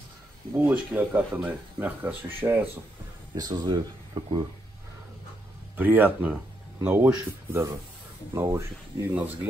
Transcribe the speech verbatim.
Булочки окатанные мягко освещаются и создают такую приятную на ощупь, даже на ощупь и на взгляд.